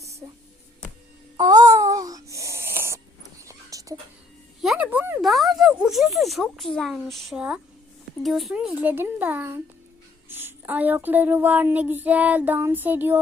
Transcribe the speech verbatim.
Aa! Yani bunun daha da ucuzu çok güzelmiş ya. Videosunu izledim ben. Ayakları var, ne güzel dans ediyor.